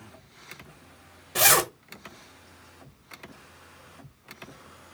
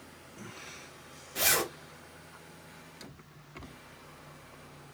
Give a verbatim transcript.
(no speech)